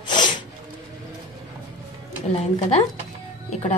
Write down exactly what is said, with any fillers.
ఇలా అయింది కదా. ఇక్కడ